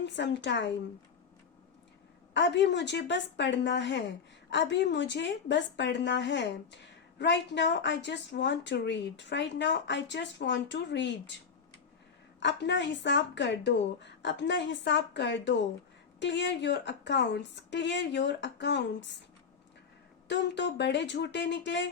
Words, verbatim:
some time. अभी मुझे बस पढ़ना है. अभी मुझे बस पढ़ना है. Right now I just want to read. Right now I just want to read. अपना हिसाब कर दो. अपना हिसाब कर दो. Clear your accounts. Clear your accounts. तुम तो बड़े झूठे निकले.